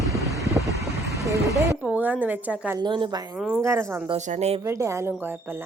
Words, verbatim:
എവിടെയും പോകാമെന്ന് വെച്ചാൽ കല്ലുവിന് ഭയങ്കര സന്തോഷമാണ്. എവിടെയായാലും കുഴപ്പമില്ല.